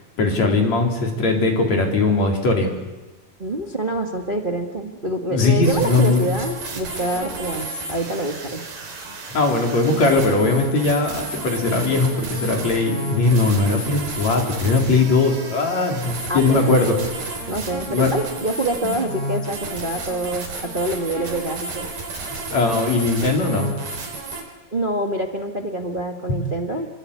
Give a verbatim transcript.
Pero Shaolin Monks es tres D cooperativo modo historia. Mm, suena bastante diferente. Me, me Sí, dio la no. curiosidad buscar Once. Ahorita lo buscaré. Ah, bueno, puedes buscarlo, pero obviamente ya te parecerá viejo porque será Play. Ni- No, no era Play cuatro, era Play dos. Ah, Ah, sí, no me pues acuerdo. no sé. Pero igual, Me- yo jugué todos, así que estoy acostumbrada a todos, a todos los niveles de gráficos. Ah, y Nintendo no. No, mira que nunca llegué a jugar con Nintendo.